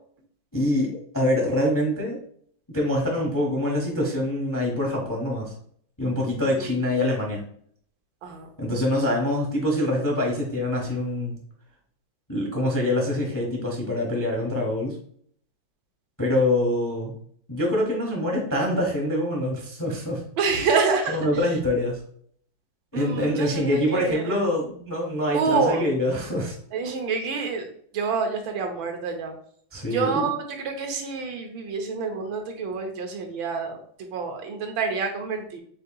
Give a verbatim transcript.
Y, a ver, realmente te muestran un poco cómo es la situación ahí por Japón nomás. Y un poquito de China y Alemania. Ajá. Entonces no sabemos, tipo, si el resto de países tienen así un... cómo sería la C C G, tipo así, para pelear contra Ghouls. Pero yo creo que no se muere tanta gente como en, otros- como en otras historias. En, Mm, en, yo en Shingeki, por Shingeki. ejemplo, no, no hay chance de Uh, que digas. en Shingeki yo, yo estaría muerta ya. Yo, Sí, yo creo que si viviese en el mundo de Tokyo Ghoul, yo sería, tipo, intentaría convertir